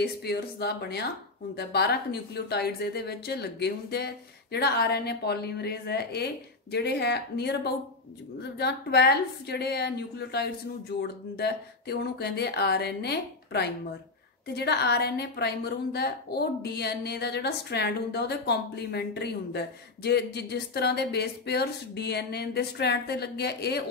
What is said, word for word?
Base pairs दा बनिया हुंदा है। बारह न्यूक्लियोटाइड्स इहदे विच लगे हुंदे है। जिहड़ा आर एन ए पॉलीमरेज है ये जिहड़े है नीयर अबाउट जां ट्वेल्व जिहड़े है न्यूक्लियोटाइड्स नूं जोड़ दिंदा है ते उहनूं कहंदे आर एन ए प्राइमर। ते जिहड़ा आर एन ए प्राइमर हुंदा है वो डी एन ए दा जिहड़ा स्ट्रैंड हुंदा है उहदे कॉम्पलीमेंटरी हुंदा है। जे जिस तरह दे base pairs D N A they strand ते लगे ये